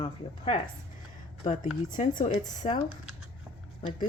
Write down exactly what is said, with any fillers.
off your press. But the utensil itself, like this,